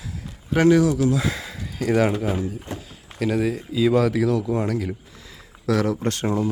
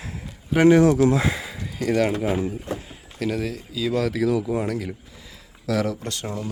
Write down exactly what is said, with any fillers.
ഫ്രണ്ടിൽ നോക്കുമ്പോൾ ഇതാണ് കാണുന്നത്. പിന്നെ അത് ഈ ഭാഗത്തേക്ക് നോക്കുവാണെങ്കിലും വേറെ പ്രശ്നങ്ങളൊന്നും